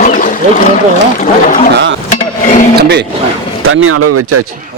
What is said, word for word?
தம்பி தண்ணி அளவு வச்சாச்சு.